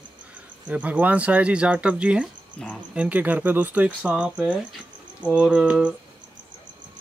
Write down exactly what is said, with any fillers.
भगवान साय जी जाटव जी हैं, इनके घर पे दोस्तों एक सांप है और